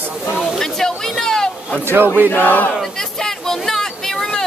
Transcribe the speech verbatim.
Until we know. Until we know. That this tent will not